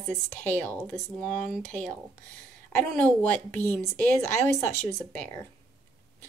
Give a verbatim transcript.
this tail, this long tail. I don't know what Beams is. I always thought she was a bear.